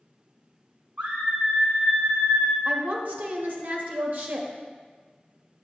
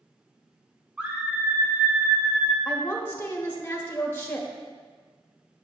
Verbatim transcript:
I won't stay in this nasty old ship.